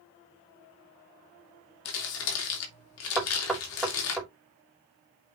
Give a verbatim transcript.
(no speech)